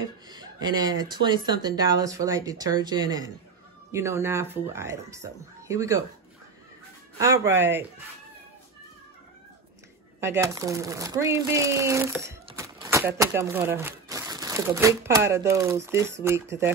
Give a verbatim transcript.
and then twenty something dollars for like detergent and, you know, non-food items. So here we go. All right. I got some green beans. I think I'm going to cook a big pot of those this week because that's